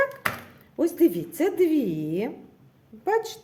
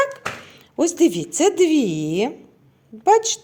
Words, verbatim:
Ось дивіться, дві. Бачите?